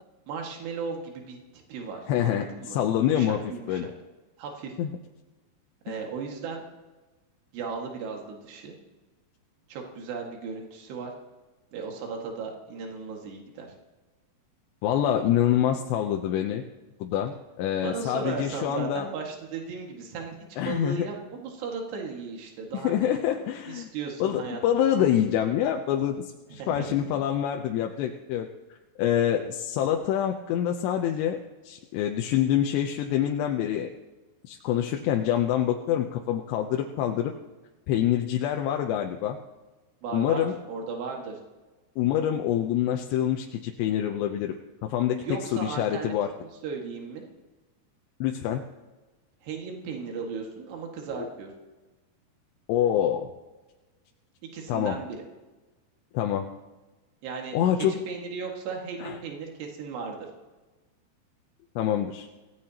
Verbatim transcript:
marshmallow gibi bir tipi var. Sallanıyor mu Yumuşak hafif böyle? yumuşak. Hafif. Ee, o yüzden yağlı biraz da dışı. Çok güzel bir görüntüsü var. Ve o salata da inanılmaz iyi gider. Valla inanılmaz tavladı beni bu da. Ee, Bana sadece sorarsan şu zaten anda başta dediğim gibi sen hiç balığı yapma, bu salatayı ye işte. Daha ne istiyorsun balı- hayatta? balığı da yiyeceğim ya. Balığın siparişini falan verdim. Yapacak bir şey yok. Ee, salata hakkında sadece e, düşündüğüm şey şu: deminden beri işte konuşurken camdan bakıyorum, kafamı kaldırıp kaldırıp peynirciler var galiba. Var Umarım var. Orada vardır. umarım olgunlaştırılmış keçi peyniri bulabilirim. Kafamdaki tek soru Yoksa işareti bu alternatif artık. söyleyeyim mi? Lütfen. Hellim peynir alıyorsun ama kızartıyorsun. Oo, İkisinden tamam, biri. tamam. Yani Oha, çok keçi peyniri yoksa hellim peynir kesin vardır. tamamdır.